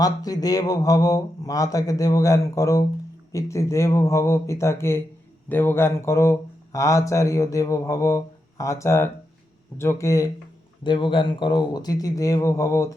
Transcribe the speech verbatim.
মাতৃদেব ভব, মাতাকে দেবজ্ঞান করো। পিতৃদেব ভব, পিতাকে দেবজ্ঞান করো। আচার্য দেব ভব, আচার্যকে দেবজ্ঞান করো। অতিথি দেব ভব,